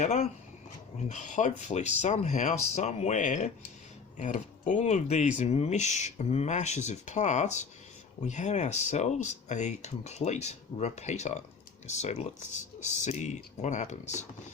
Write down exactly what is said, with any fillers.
And hopefully somehow, somewhere, out of all of these mish-mashes of parts, we have ourselves a complete repeater. So let's see what happens.